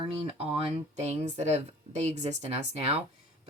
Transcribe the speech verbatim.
turning on things that have, they exist in us now,